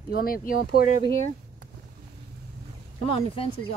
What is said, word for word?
You want me? You want to pour it over here? Come on, your fence is